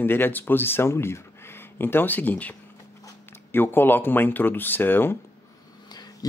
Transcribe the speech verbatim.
dele à disposição do livro. Então é o seguinte, eu coloco uma introdução